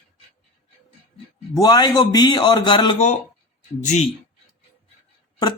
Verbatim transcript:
Boy को B और girl को जी।